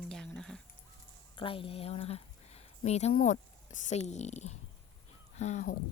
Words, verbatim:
ยังนะคะใกล้แล้วนะคะมีทั้งหมดสี่ ห้า หก